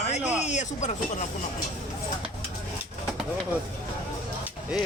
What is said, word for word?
Ay, super, super na po na po. Oh. Eh,